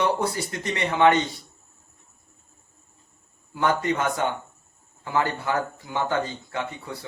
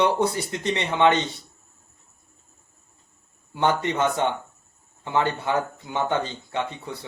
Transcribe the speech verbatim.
तो उस स्थिति में हमारी मातृभाषा, हमारी भारत माता भी काफी खुश हो